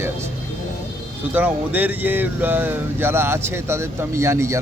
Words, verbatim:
আছে। সুতরাং ওদের যে যারা আছে তাদের তো আমি জানি, যারা